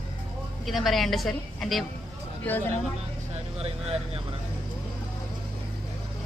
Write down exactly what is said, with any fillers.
എനിക്കിതും പറയാനുണ്ട് ശരി എൻ്റെ വ്യൂവേഴ്സിനോട്